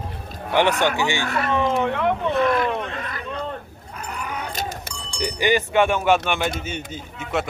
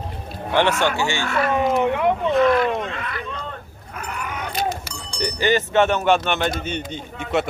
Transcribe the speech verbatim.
Olha só que reis. Esse gado é um gado na média de, de, de quantas